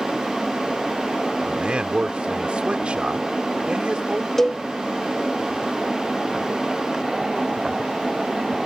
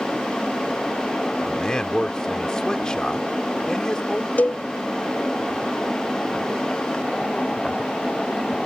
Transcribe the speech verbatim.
The man works in a sweatshop in his home.